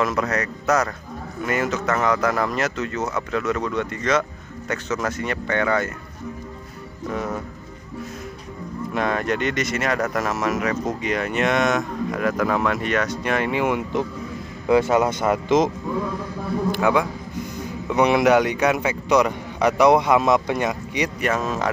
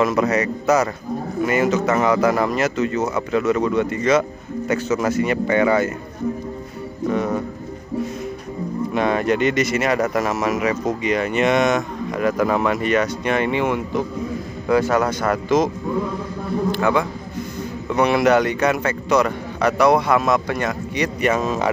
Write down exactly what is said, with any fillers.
per hektar. Ini untuk tanggal tanamnya tujuh April dua ribu dua puluh tiga. Tekstur nasinya perai. Nah, jadi di sini ada tanaman refugianya, ada tanaman hiasnya. Ini untuk eh, salah satu apa? mengendalikan vektor atau hama penyakit yang ada